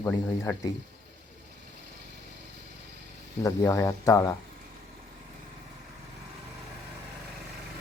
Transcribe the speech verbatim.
ਬਣੀ ਹੋਈ ਹੱਟੀ, ਲੱਗਿਆ ਹੋਇਆ ਤਾਲਾ।